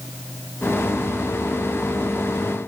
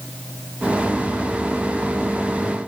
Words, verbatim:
(no speech)